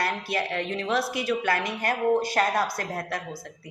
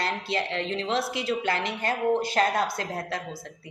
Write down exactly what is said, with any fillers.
Plan किया universe की जो प्लानिंग है वो शायद आपसे बेहतर हो सकती है।